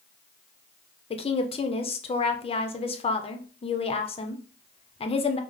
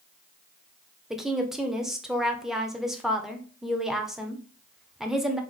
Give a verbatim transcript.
The king of Tunis tore out the eyes of his father, Muliassem, and his